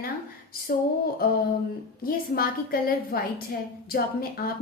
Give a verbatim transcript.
ना। सो so, um, ये स्माकी colour white है जो आप में आप